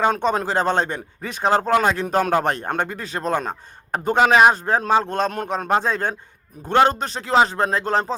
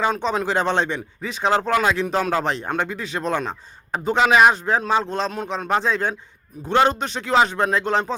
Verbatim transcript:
এখন কমেন্ট করে বলাইবেন risk colour পোলা না কিন্তু আমরা ভাই আমরা বিদেশে বলা না। আর দোকানে আসবেন মালগুলা মন করেন বাজাইবেন, ঘোরার উদ্দেশ্যে কেউ আসবেন না, এগুলো আমি